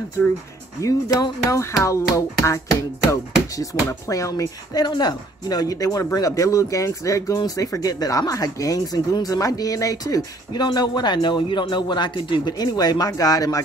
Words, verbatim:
through. You don't know how low I can go. Bitches want to play on me. They don't know. You know, you, they want to bring up their little gangs, their goons. They forget that I might have gangs and goons in my D N A too. You don't know what I know, and you don't know what I could do. But anyway, my God and my